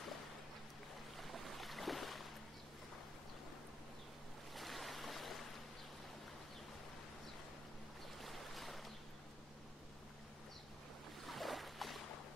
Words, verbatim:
(no speech)